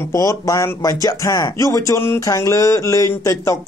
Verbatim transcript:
โพสต์บ้านบัญญัติท่ายุวชนทางเลือเลียงติดตก